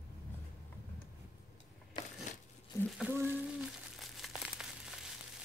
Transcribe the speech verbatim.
Another one.